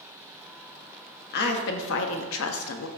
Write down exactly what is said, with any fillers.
I've been fighting the trust and